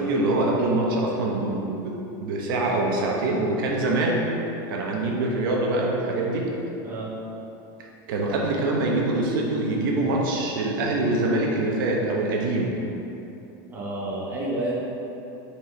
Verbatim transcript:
اللي هو قبل الماتش أصلًا ب بساعة أو بساعتين، وكان زمان كان على النيل الرياضة بقى والحاجات دي آه. كانوا قبل كمان ما يجيبوا الاستوديو يجيبوا ماتش الأهلي والزمالك اللي فات أو القديم. آه، أيوه، أيوه.